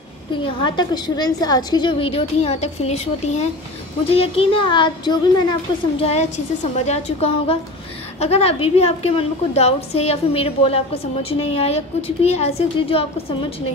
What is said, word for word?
तो यहाँ तक स्टूडेंट्स आज की जो वीडियो थी यहाँ तक फिनिश होती हैं। मुझे यकीन है आज जो भी मैंने आपको समझाया अच्छे से समझ आ चुका होगा। अगर अभी भी आपके मन में कुछ डाउट्स है या फिर मेरे बोल आपको समझ नहीं आया या कुछ भी ऐसी चीज़ जो आपको समझ नहीं